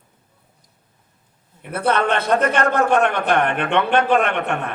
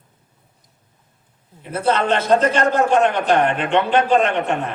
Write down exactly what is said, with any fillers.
এটা তো আল্লাহর সাথে কারবার করার কথা, এটা ডঙ্গা করার কথা না।